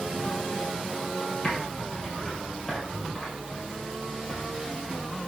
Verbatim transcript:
(no speech)